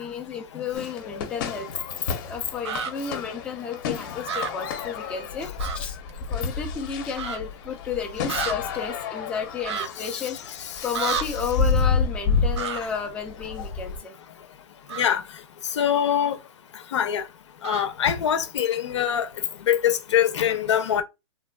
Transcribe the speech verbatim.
is improving mental health. Uh, for improving your mental health, you have to stay positive, we can say. Positive thinking can help to reduce stress, anxiety, and depression, promoting overall mental uh, well-being, we can say. Yeah. So, huh, yeah. Uh, I was feeling uh, a bit stressed in the morning.